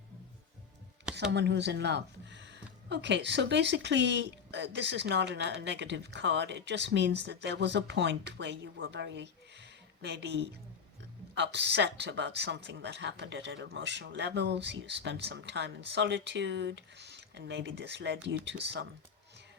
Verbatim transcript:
Someone who's in love. Okay, so basically uh, this is not a, a negative card. It just means that there was a point where you were very maybe upset about something that happened at emotional levels. You spent some time in solitude, and maybe this led you to some